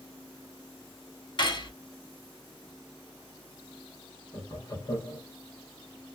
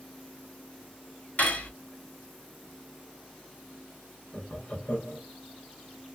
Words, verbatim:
(no speech)